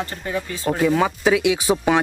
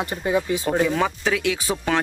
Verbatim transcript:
पाँच रुपए का पीस। ओके, मात्र एक सौ पाँच